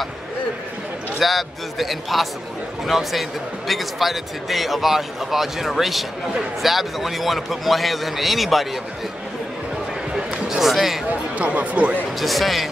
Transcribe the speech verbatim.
Zab does the impossible. You know what I'm saying? The biggest fighter today of our of our generation. Zab is the only one to put more hands on him than anybody ever did. Just saying. Talking about Floyd. Just saying.